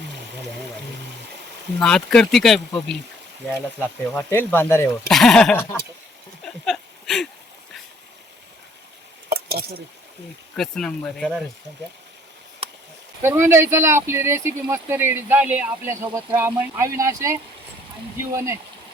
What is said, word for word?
नाद करते काय पब्लिक, यायलाच लागते. हॉटेल बांधारेवर एकच नंबर आहे. तर मंडळी चला, आपली रेसिपी मस्त रेडी झाली. आपल्या सोबत राम आहे, अविनाश आहे आणि जीवन आहे.